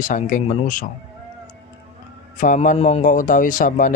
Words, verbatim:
sangking menungso. Faman mongko utawi sabane